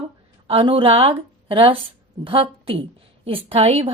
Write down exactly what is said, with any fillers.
अनुराग, रस, भक्ति, स्थायी